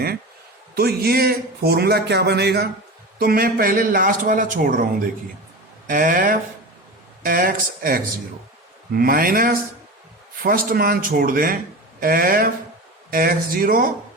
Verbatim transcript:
हैं तो ये फॉर्मूला क्या बनेगा, तो मैं पहले लास्ट वाला छोड़ रहा हूं, देखिए F x x zero minus first मान छोड़ दें एफ एक्स जीरो